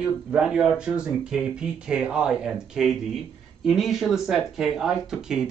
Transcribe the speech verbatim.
When you are choosing K P, K I, and K D, initially set K I to K D